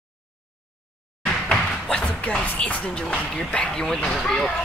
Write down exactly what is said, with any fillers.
What's up guys, it's Ninja Lizard here, back again with another video.